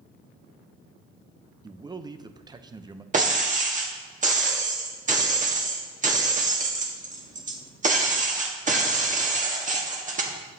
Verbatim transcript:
You will leave the protection of your mother.